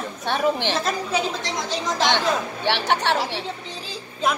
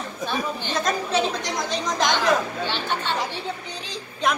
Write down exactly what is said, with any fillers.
Sarung ya? Dia kan udah dipetengok-tengok dah ada. Diangkat sarungnya. Dia berdiri,